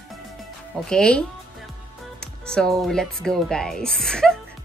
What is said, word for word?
Okay? So, let's go guys.